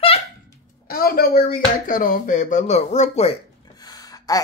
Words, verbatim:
I don't know where we got cut off at, but look, real quick.